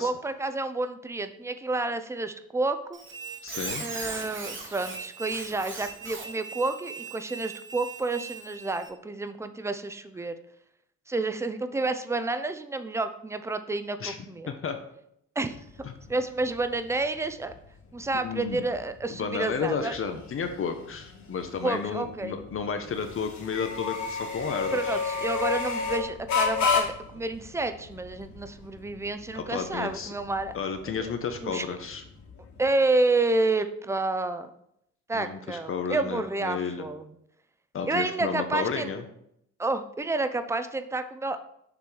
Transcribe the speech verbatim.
coco, por acaso é um bom nutriente. Tinha aqui lá as cenas de coco. Sim. Uh, pronto, aí já, já podia comer coco e com as cenas de coco pôr as cenas de água, por exemplo, quando estivesse a chover. Ou seja, se ele tivesse bananas, ainda melhor que tinha proteína para comer. Se tivesse umas bananeiras, começava a aprender a, a subir as árvores. Acho que já tinha cocos, mas também cocos, não, okay. não, não vais ter a tua comida toda só com árvores. Pronto, eu agora não me vejo a estar a, a comer insetos, mas a gente na sobrevivência nunca oh, sabe comer uma árvore. Olha, tinhas muitas cobras. Epa! Taca! Eu morri à fome. Eu ainda era capaz de tentar... Oh, eu ainda era capaz de tentar comer